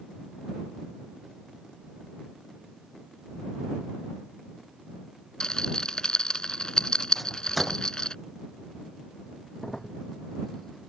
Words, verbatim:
(no speech)